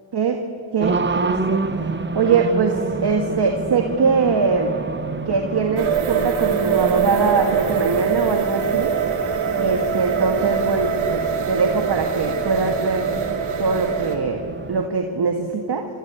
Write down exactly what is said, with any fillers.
¿Qué? ¿Qué? Oye, pues este, sé que, que tienes junta con tu abogada esta mañana o algo así. Este, entonces, bueno, te dejo para que puedas ver todo lo que, lo que necesitas.